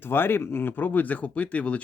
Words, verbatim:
тварі м, пробують захопити величезні